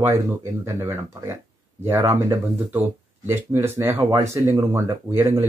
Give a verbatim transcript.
വായിരുന്നു എന്ന് തന്നെ വേണം പറയാൻ. ജയറാമിന്റെ ബന്ധുത്വവും ലക്ഷ്മിയുടെ സ്നേഹ വാത്സല്യങ്ങളും കൊണ്ട് ഉയരങ്ങളിൽ